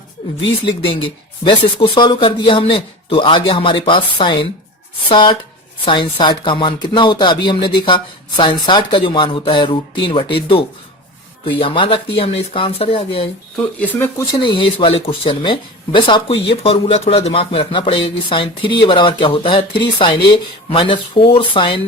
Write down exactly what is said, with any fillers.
बीस लिख देंगे। बस इसको सॉल्व कर दिया हमने तो आ गया हमारे पास साइन साठ। साइन साठ का मान कितना होता है, अभी हमने देखा साइन साठ का जो मान होता है रूट तीन बटे दो। तो यह मान रख दिया हमने, इसका आंसर आ गया है। तो इसमें कुछ नहीं है इस वाले क्वेश्चन में, बस आपको ये फॉर्मूला थोड़ा दिमाग में रखना पड़ेगा कि साइन थ्री ए बराबर क्या होता है, थ्री साइन ए माइनस फोर साइन